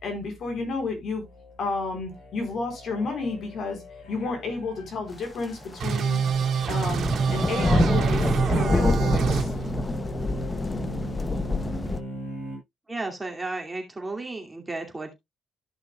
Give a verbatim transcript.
and before you know it, you um, you've lost your money because you weren't able to tell the difference between um, an A I voice and a real voice. Yes, I, I, I totally get what